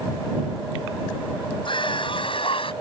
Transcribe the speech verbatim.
(no speech)